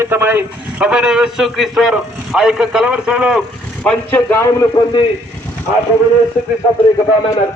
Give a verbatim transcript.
ప్రభువైన యేసుక్రీస్తు వారు ఆ యొక్క కలవరి శిలువలో పంచ గాయములు పొంది ఆ ప్రభువైన యేసుక్రీస్తు యొక్క ప్రాణాన్ని